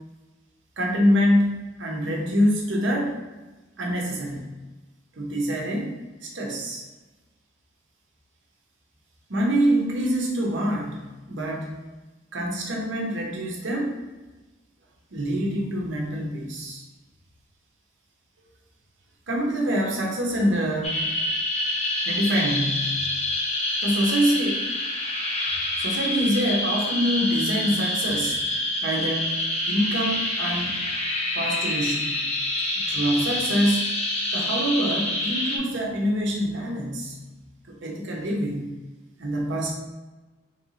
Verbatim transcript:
contentment and reduce to that unnecessary to desire stress. Money increases to want, but contentment reduce them, leading to mental peace. Coming to the way of success and uh, redefining, the society society is a often design success by the income and postulation. True of success, the however includes the innovation balance to ethical living and the pers-